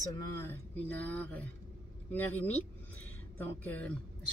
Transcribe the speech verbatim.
Seulement une heure, une heure et demie. Donc, euh,